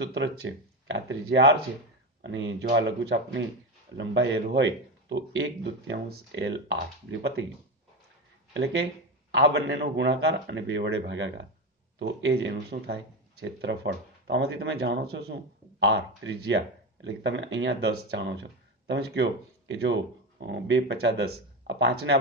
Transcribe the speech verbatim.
સૂત્ર જ છે કે આ ત્રિજ્યા આર છે અને જો આ લઘુચાપની લંબાઈ એલ હોય તો એક દૂત્યાંશ એલ આર પતી ગયું. એટલે કે આ બંનેનો ગુણાકાર અને બે વડે ભાગાકાર તો એ જ એનું શું થાય ક્ષેત્રફળ. તો આમાંથી તમે જાણો છો શું આર ત્રિજ્યા એટલે કે તમે અહીંયા દસ જાણો છો. તમે જ કહો કે જો બે પચાસ દસ આ પાંચને